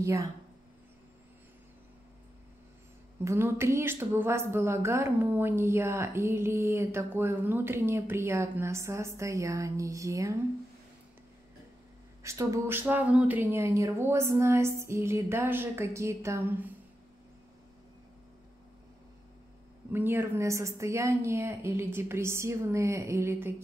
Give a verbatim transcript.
Я. Внутри, чтобы у вас была гармония или такое внутреннее приятное состояние, чтобы ушла внутренняя нервозность или даже какие-то нервные состояния или депрессивные, или такие